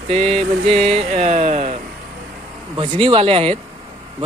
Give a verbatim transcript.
ते म्हणजे भजनीवाले आहेत.